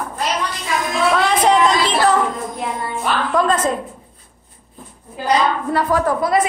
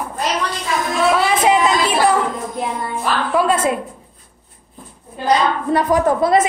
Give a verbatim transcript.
Póngase tantito. Póngase. Una foto, póngase.